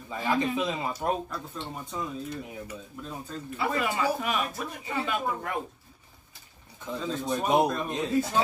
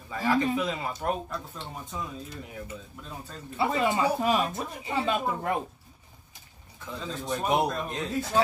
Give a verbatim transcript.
Like mm-hmm. I can feel it in my throat. I can feel it on my tongue. Yeah, yeah but but it don't taste good. I feel it on my tongue. What you talking about the rope? Cause that's where it goes. Yeah.